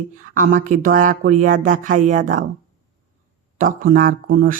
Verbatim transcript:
আমাকে দয়া করিয়া দেখাইয়া দাও। তখন আর কোনো